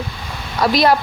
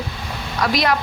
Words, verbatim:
अभी आप